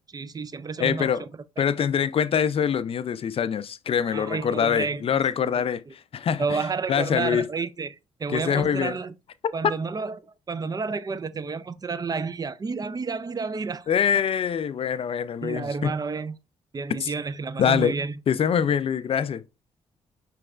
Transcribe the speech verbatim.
Sí, sí, siempre son Eh, una opción pero, pero perfecta. tendré en cuenta eso de los niños de seis años. Créeme, lo Ay, recordaré, lo correcto. recordaré. Lo vas a Gracias, recordar, Luis. ¿oíste? Te Que voy a estés muy mostrar, bien. la- cuando no lo, cuando no la recuerdes, te voy a mostrar la guía. Mira, mira, mira, mira. ¡Eh! Bueno, bueno, Mira, Luis. hermano, ven. Bendiciones, que la pases muy Dale, bien. que estés muy bien, Luis. Gracias.